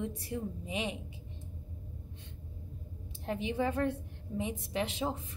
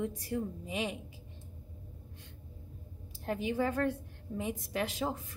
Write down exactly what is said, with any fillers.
to make. Have you ever made special